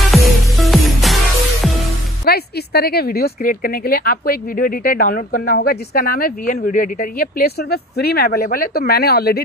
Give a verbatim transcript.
Guys, इस तरह के वीडियोस क्रिएट करने के लिए आपको एक वीडियो एडिटर डाउनलोड करना होगा जिसका नाम है वी एन वीडियो एडिटर। ये प्ले स्टोर पे फ्री में अवेलेबल है, तो मैंने ऑलरेडी